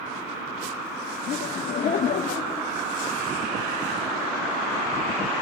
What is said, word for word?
(no speech)